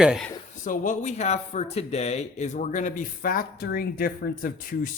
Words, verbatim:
Okay, so what we have for today is we're going to be factoring difference of two